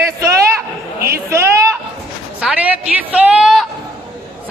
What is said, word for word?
सौ, तीस सौ, साढ़े तीस सौ,